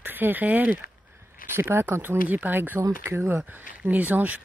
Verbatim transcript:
très réel. Je sais pas, quand on me dit par exemple que euh, les anges